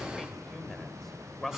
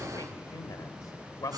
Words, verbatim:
Well,